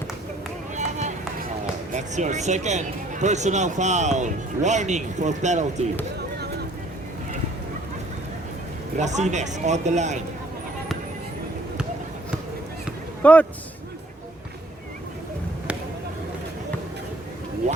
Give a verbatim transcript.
Uh, that's your second personal foul. Warning for penalty. Racines on the line. Coach!